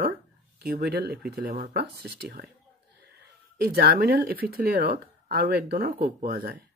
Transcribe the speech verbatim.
Cuboidal এপিথেলিয়ামৰ পৰা সৃষ্টি হয়। এই জাৰ্মিনেল এপিথেলিয়াৰত আৰু এক ধৰণৰ কোষ পোৱা যায়